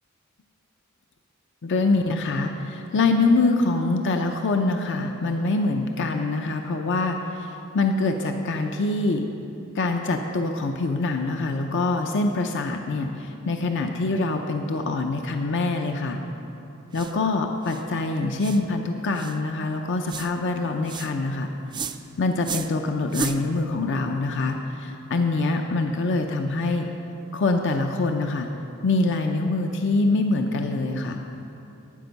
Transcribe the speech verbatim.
เรื่องนี้นะคะลายนิ้วมือของแต่ละคนนะคะมันไม่เหมือนกันนะคะเพราะว่ามันเกิดจากการที่การจัดตัวของผิวหนังนะคะแล้วก็เส้นประสาทเนี่ยในขณะที่เราเป็นตัวอ่อนในครรภ์แม่เลยค่ะแล้วก็ปัจจัยอย่างเช่นพันธุกรรมนะคะแล้วก็สภาพแวดล้อมในครรภ์นะคะมันจะเป็นตัวกำหนดลายนิ้วมือของเรานะคะอันเนี้ยมันก็เลยทำให้คนแต่ละคนนะคะมีลายนิ้วมือที่ไม่เหมือนกันเลยค่ะ